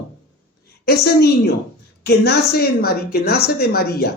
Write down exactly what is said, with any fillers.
Ese niño que nace, en María, que nace de María